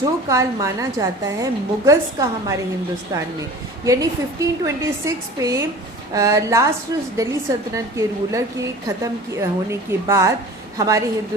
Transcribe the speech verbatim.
जो काल माना जाता है मुगल्स का हमारे हिंदुस्तान में, यानी फिफ्टीन ट्वेंटी सिक्स पे लास्ट दिल्ली सल्तनत के रूलर के ख़त्म होने के बाद हमारे हिंदुस्तान